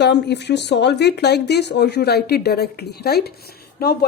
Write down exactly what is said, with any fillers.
come if you solve it like this or you write it directly, right? Now